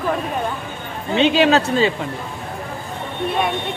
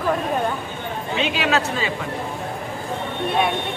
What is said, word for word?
కదా. మీకేం నచ్చిందో చెప్పండి.